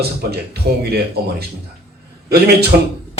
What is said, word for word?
여섯 번째, 통일의 어머니십니다. 요즘에 천